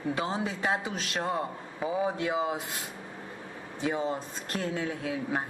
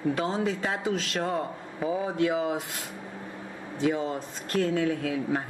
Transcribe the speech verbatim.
¿Dónde está tu yo? Oh Dios, Dios, ¿quién es el más